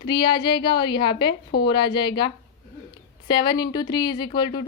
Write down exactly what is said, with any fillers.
Three आ जाएगा और यहाँ पे फोर आ जाएगा। Seven into three is equal to